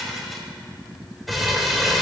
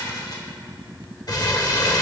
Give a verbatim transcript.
(no speech)